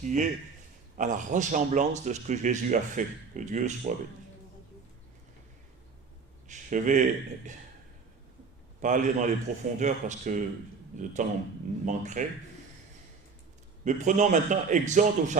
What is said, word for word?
qui est à la ressemblance de ce que Jésus a fait. Que Dieu soit béni. Je ne vais pas aller dans les profondeurs parce que le temps manquerait. Mais prenons maintenant Exode au chapitre